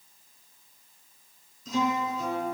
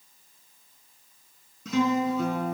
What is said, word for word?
(no speech)